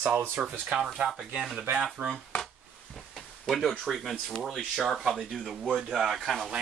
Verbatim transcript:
Solid surface countertop again in the bathroom. Window treatment's really sharp how they do the wood uh, kind of